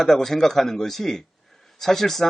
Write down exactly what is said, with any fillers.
하다고 생각하는 것이 사실상